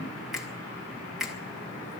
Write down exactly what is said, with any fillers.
(no speech)